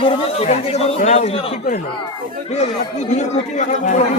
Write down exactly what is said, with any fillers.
এখান থেকে ঠিক করে নাও, ঠিক আছে?